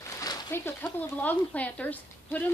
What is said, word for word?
Take a couple of long planters, put them